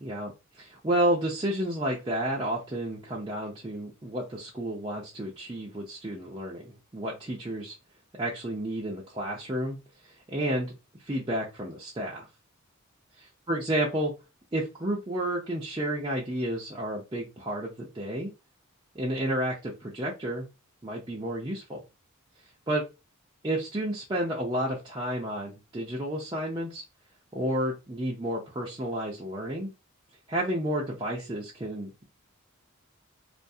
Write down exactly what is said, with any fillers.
Yeah. Well, decisions like that often come down to what the school wants to achieve with student learning, what teachers actually need in the classroom, and feedback from the staff. For example, if group work and sharing ideas are a big part of the day, an interactive projector might be more useful. But if students spend a lot of time on digital assignments or need more personalized learning, having more devices can